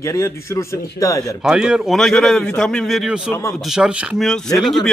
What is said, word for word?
geriye düşürürsün iddia ederim. Hayır, ona göre vitamin veriyorsun, tamam, dışarı çıkmıyor. Senin gibi